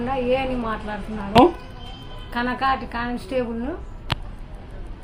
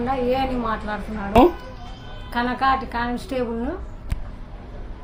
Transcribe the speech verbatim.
ఏ అని మాట్లాడుతున్నాడు కనకాటి కానిస్టేబుల్ను